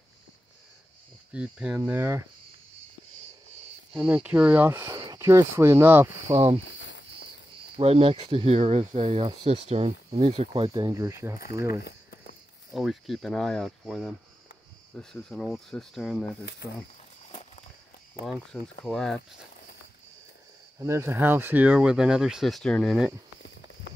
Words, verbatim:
Feed pan there. And then curious, curiously enough, um, right next to here is a uh, cistern. And these are quite dangerous. You have to really always keep an eye out for them. This is an old cistern that is uh, long since collapsed. And there's a house here with another cistern in it.